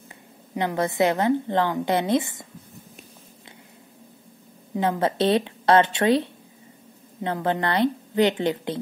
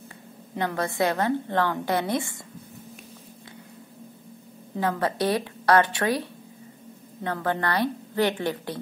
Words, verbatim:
Number seven, lawn tennis. Number eight, archery. Number nine, weightlifting.